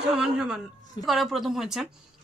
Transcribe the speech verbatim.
সমান সমান করা প্রথম হয়েছে।